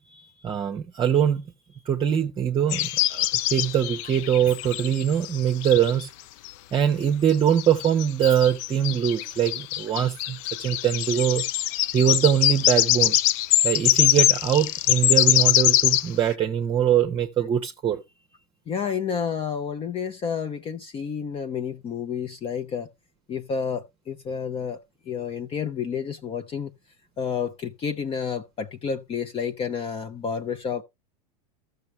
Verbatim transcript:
um, alone totally you know take the wicket or totally you know make the runs, and if they don't perform the team lose. Like once Sachin Tendulkar, he was the only backbone. Like if he get out, India will not able to bat anymore or make a good score. Yeah, in uh, olden days, uh, we can see in uh, many movies like uh, if uh, if uh, the uh, entire village is watching uh, cricket in a particular place, like an uh, barber shop